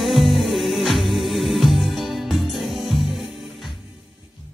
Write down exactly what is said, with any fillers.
(no speech)